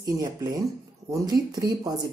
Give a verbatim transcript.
in a plane, only three positive